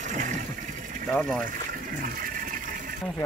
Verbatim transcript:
Đó rồi.